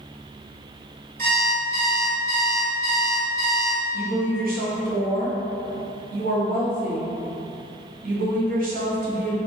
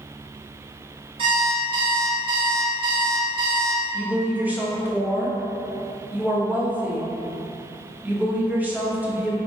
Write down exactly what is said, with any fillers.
You believe yourself poor. You are wealthy. You believe yourself to be a